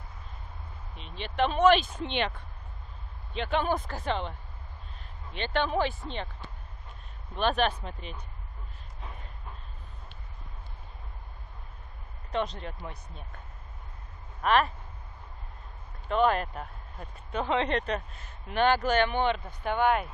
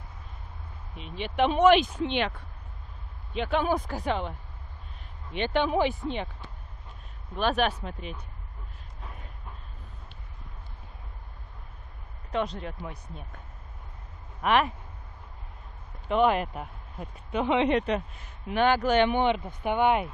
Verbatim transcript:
И это мой снег. Я кому сказала? Это мой снег. В глаза смотреть. Кто жрет мой снег? А? Кто это? Вот кто это? Наглая морда, вставай.